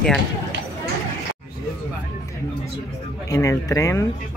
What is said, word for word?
En el tren